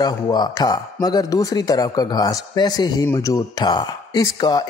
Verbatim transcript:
हुआ था, मगर दूसरी तरफ का घास वैसे ही मौजूद था। इसका